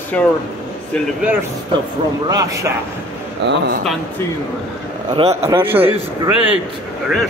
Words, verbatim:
Sir Sylvester from Russia, uh-huh. Konstantin. Ra Russia he is great.